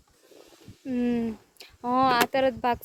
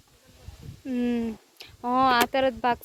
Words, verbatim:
ಹ್ಞೂ ಹ್ಞೂ ಆ ಥರದ್ದು ಬಾಕ್ಸ್